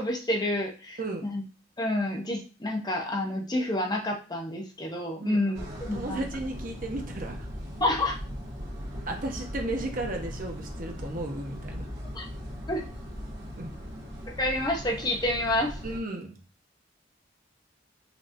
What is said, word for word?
ぶしてる、うん、うん、じなんかあの自負はなかったんですけど、うん、友達に聞いてみたら私って目力で勝負してると思うみたいな。わかりました、聞いてみます。うん。